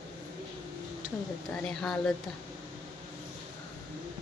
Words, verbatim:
તો તારે હાલ હતા